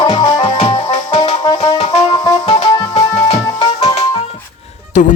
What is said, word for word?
তো